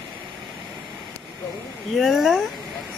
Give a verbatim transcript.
Yalah.